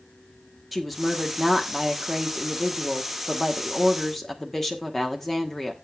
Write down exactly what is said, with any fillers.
She was murdered not by a crazed individual, but by the orders of the Bishop of Alexandria.